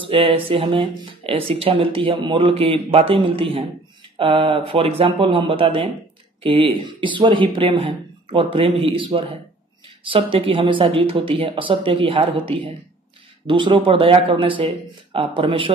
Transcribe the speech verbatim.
से हमें शिक्षा मिलती है, मोरल की बातें मिलती हैं। फॉर एग्जाम्पल हम बता दें कि ईश्वर ही प्रेम है और प्रेम ही ईश्वर है। सत्य की हमेशा जीत होती है, असत्य की हार होती है। दूसरों पर दया करने से परमेश्वर